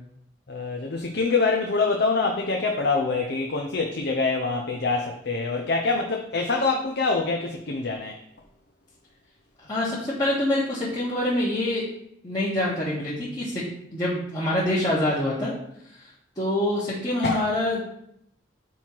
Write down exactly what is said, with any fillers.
तो सिक्किम के बारे में थोड़ा बताओ ना, आपने क्या क्या पढ़ा हुआ है कि कौन सी अच्छी जगह है वहाँ पे जा सकते हैं और क्या क्या, मतलब ऐसा तो आपको क्या हो गया कि सिक्किम जाना है? हाँ, सबसे पहले तो मेरे को सिक्किम के बारे में ये नई जानकारी मिली थी कि सिक- जब हमारा देश आज़ाद हुआ था तो सिक्किम हमारा